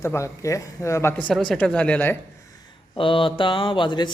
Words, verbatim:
तर बाकी बाकी सर्व सेटअप झालेला आहे. आता वाजले